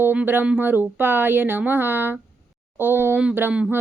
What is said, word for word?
ओम ब्रह्मरूपाय नमः। ओम ब्रह्म